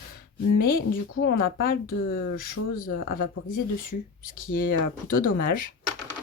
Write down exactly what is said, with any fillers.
Mais du coup, on n'a pas de choses à vaporiser dessus, ce qui est plutôt dommage.